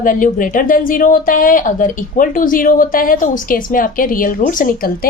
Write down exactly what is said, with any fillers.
value greater than zero होता है, अगर इक्वल टू जीरो होता है तो उस केस में आपके रियल रूट्स निकलते